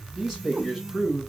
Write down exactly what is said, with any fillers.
These figures prove